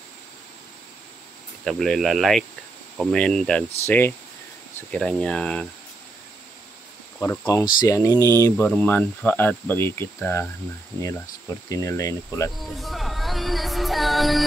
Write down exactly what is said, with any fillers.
Kita bolehlah like, komen, dan share. Sekiranya perkongsian ini bermanfaat bagi kita. Nah, inilah seperti nilai Nikolas.